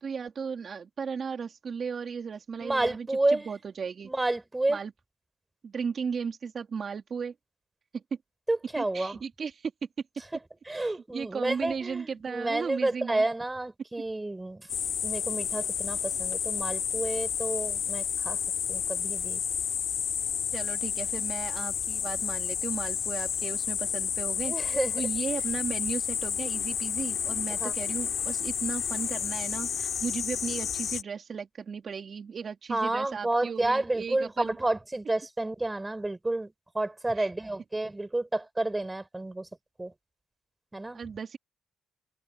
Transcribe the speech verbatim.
तो या तो न- पर है ना, रसगुल्ले और ये रसमलाई वगैरह में चिप मालपुए। चिप बहुत हो जाएगी। मालपुए। माल ड्रिंकिंग गेम्स के साथ मालपुए। तो क्या हुआ? ये के ये मैंने कॉम्बिनेशन कितना मैंने अमेजिंग है। बताया ना कि मेरे को मीठा कितना पसंद है, तो मालपुए तो मैं खा सकती हूँ कभी भी। चलो ठीक है, फिर मैं आपकी बात मान लेती हूँ, मालपुए आपके उसमें पसंद पे हो गए। तो ये अपना मेन्यू सेट हो गया, इजी पीजी। और मैं तो हाँ। कह रही हूँ बस इतना फन करना है ना, मुझे भी अपनी एक अच्छी सी ड्रेस सेलेक्ट करनी पड़ेगी। एक अच्छी सी ड्रेस हाँ आपकी बहुत हो गई, यार, एक बिल्कुल अपन। हॉट हॉट सी ड्रेस पहन के आना, बिल्कुल हॉट सा रेडी होके, बिल्कुल टक्कर देना है अपन को सबको, है ना। दस